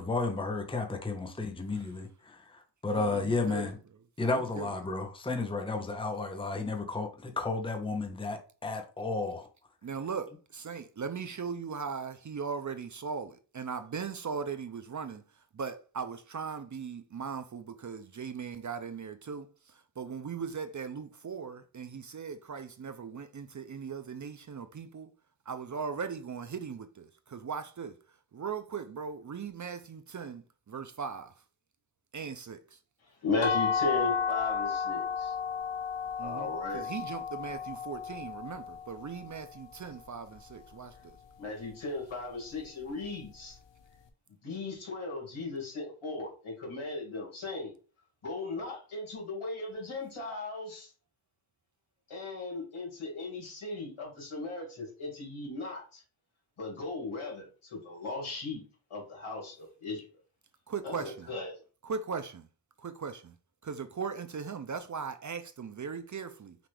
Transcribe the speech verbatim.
volume by her Cap that came on stage immediately. But uh, yeah, man, yeah, that was a lie, bro. Saint is right. That was an outright lie. He never called called that woman that at all. Now look, Saint, let me show you how he already saw it, and I been saw that he was running, but I was trying to be mindful because J-Man got in there too. But when we was at that Luke four, and he said Christ never went into any other nation or people, I was already going to hit him with this. Because watch this. Real quick, bro. Read Matthew ten, verse five and six. Matthew ten, five and six. All right. Because he jumped to Matthew fourteen, remember. But read Matthew ten, five and six. Watch this. Matthew ten, five and six, it reads, These twelve Jesus sent forth and commanded them, saying, Go not into the way of the Gentiles, and into any city of the Samaritans enter ye not, but go rather to the lost sheep of the house of Israel. Quick that's question. Quick question. Quick question. Because according to him, that's why I asked him very carefully,